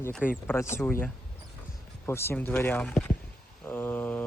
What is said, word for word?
який працює по всім дверям.